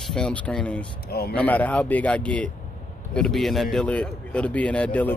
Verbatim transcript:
film screenings. Oh, man. No matter how big I get, it'll be in that Dillard. It'll be in that Dillard.